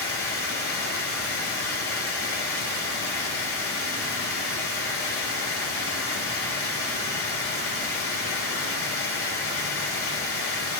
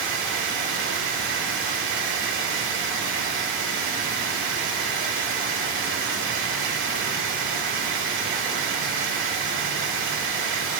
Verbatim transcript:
(no speech)